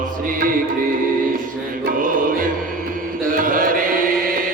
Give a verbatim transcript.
Shri Krishna Govind Hare